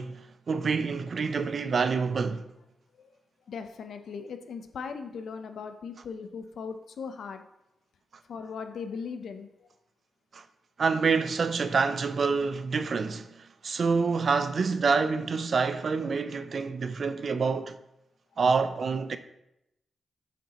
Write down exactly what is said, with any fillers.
would be incredibly valuable. Definitely. It's inspiring to learn about people who fought so hard for what they believed in. And made such a tangible difference. So, has this dive into sci fi made you think differently about our own